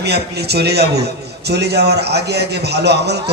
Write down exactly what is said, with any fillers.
আমি আপনি চলে যাব, চলে যাওয়ার আগে আগে ভালো আমল